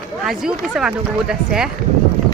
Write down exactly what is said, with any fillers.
আজিও পিছে মানুহ বহুত আছে।